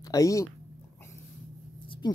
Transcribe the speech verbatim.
Aí